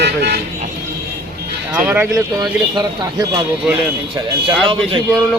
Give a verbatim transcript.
আমার আগলে তোমার গেলে সারা কাকে পাবো বলেন, বেশি বড় লোক